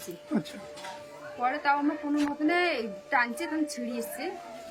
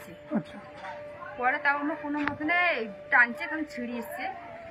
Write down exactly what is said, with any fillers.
আচ্ছা পরে তাও আমরা কোনো মতনে টানছে কারণ ছিঁড়ে এসছে